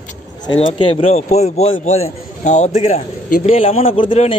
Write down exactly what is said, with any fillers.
சரி okay bro, போது போது போது நான் ஒத்துக்கிறேன். இப்படியே லெமனை கொடுத்துட்டு